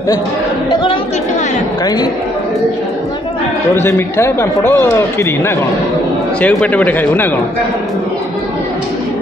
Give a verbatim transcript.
कहीं तोर से मिठा पापड़ खीरी ना कौन से पेटे पेटे खाइबू ना कौन